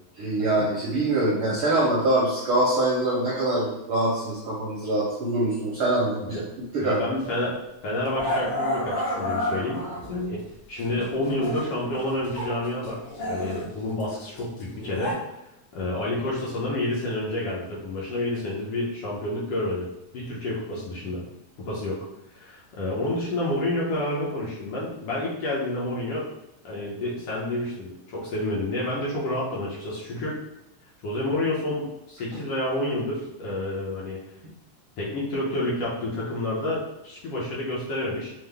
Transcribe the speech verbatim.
Ja, diese Linie, ja, selam da biz Galatasaraylılar ne kadar rahatsınız, kafanız rahat, huzurlusunuz. Sen anlat bize. Bitti Ya ben Fener, Fenerbahçe hakkında birkaç cümle söyleyeyim. Ee, Şimdi on yıldır şampiyon olamayan bir camia var. Yani bunun baskısı çok büyük bir kere. Ee, Ali Koç da sanırım yedi sene önce geldi takım başına. yedi senedir bir şampiyonluk görmedi. Bir Türkiye Kupası dışında. Kupası yok. Ee, onun dışında Mourinho kararını konuştum ben. Ben ilk geldiğimde Mourinho, hani de, sen demiştin çok sevmedim diye. Ben de çok rahatladım açıkçası. Çünkü Jose Mourinho son sekiz veya on yıldır e, hani teknik direktörlük yaptığı takımlarda hiçbir başarı gösterememiş.